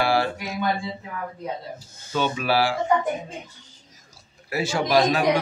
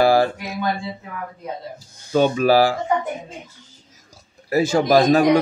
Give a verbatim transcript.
তবলা এইসব বাজনাগুলো